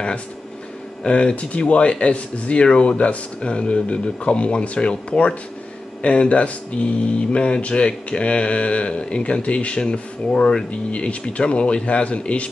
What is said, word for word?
fast. Uh, T T Y S zero, that's uh, the, the, the COM one serial port, and that's the magic uh, incantation for the H P terminal. It has an H P